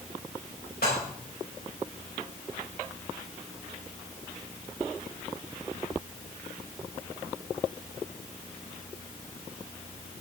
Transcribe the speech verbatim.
(no speech)